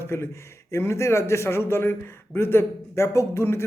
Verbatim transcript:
ফেলে। এমনিতেই রাজ্যের শাসক দলের বিরুদ্ধে ব্যাপক দুর্নীতি